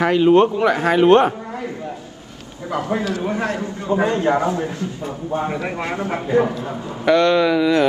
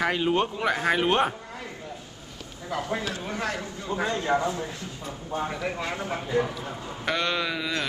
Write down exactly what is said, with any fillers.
Hai lúa cũng lại hai lúa. Bảo là lúa hai không, không giờ nó mình Ờ